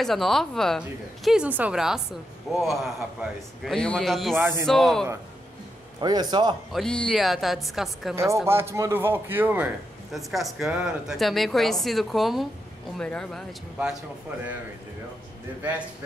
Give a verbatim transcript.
Coisa nova? Diga. O que é isso no seu braço? Porra, rapaz. Ganhei Olha uma tatuagem isso. nova. Olha só. Olha, tá descascando. É o também. Batman do Val Kilmer. Tá descascando. Tá também conhecido como o melhor Batman. Batman Forever, entendeu? The best